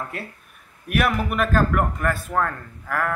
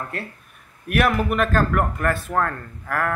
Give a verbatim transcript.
Okey. Ia menggunakan blok kelas satu. Ah